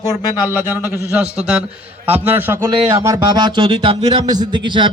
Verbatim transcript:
করবেন, আল্লাহ যেন ওনাকে সুস্বাস্থ্য দেন। আপনারা সকলে আমার বাবা চৌধুরী তানভীর আহমেদ সিদ্দিকী সাহেব